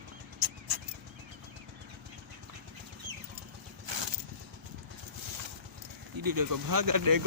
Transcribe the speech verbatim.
Ini udah gue bagat deh.